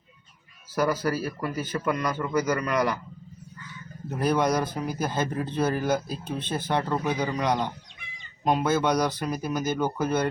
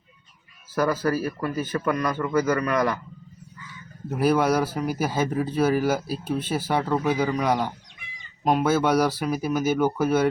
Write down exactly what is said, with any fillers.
सरासरी एकोणतीसशे पन्नास रुपये दर मिळाला. धुळे बाजार समिती हायब्रिड ज्वारीला एकवीसशे साठ रुपये दर मिळाला. मुंबई बाजार समितीमध्ये लोकल ज्वारी